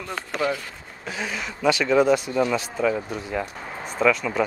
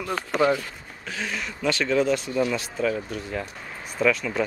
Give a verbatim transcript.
Нас травят. Наши города всегда нас травят, друзья. Страшно брать.